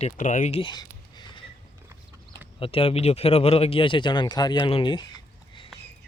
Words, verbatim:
Tractor આવી ગઈ. અત્યારે બીજો ફેરો ભરવા ગયા છે ચણાને ખારિયાનું ની